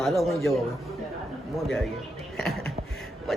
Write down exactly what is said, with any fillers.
હાલો હું જવું હવે મોજ આવી ગઈ.